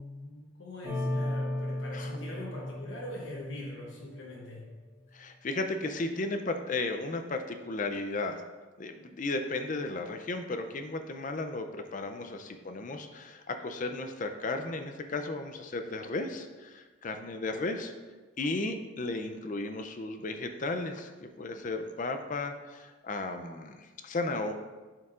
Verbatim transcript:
¿Cómo es la preparación? ¿Tiene algo en particular o es hervirlo simplemente? Fíjate que sí tiene par eh, una particularidad, eh, y depende de la región, pero aquí en Guatemala lo preparamos así, ponemos a cocer nuestra carne, en este caso vamos a hacer de res, carne de res, y le incluimos sus vegetales, que puede ser papa, am, zanahoria